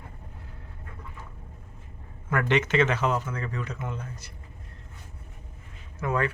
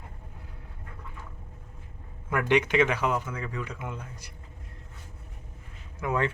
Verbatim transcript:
আমরা ডেক থেকে দেখাবো আপনাদেরকে ভিউটা কেমন লাগছে। ওয়াইফ